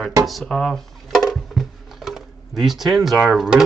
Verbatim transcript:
Start this off. These tins are really